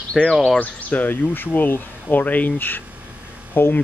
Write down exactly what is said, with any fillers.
There are the usual orange home